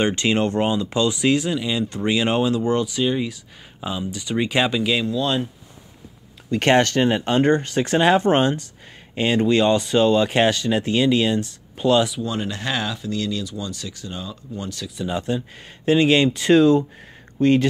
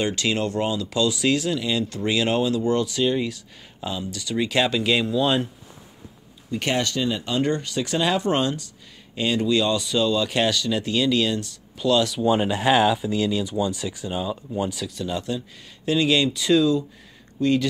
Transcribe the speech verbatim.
thirteen overall in the postseason and three and oh in the World Series. Um, just to recap, in Game one, we cashed in at under six and a half runs, and we also uh, cashed in at the Indians plus one and a half, and the Indians won six and oh, won six to nothing. Then in Game two, we just